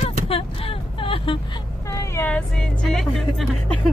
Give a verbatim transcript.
Hi, Yasin ji.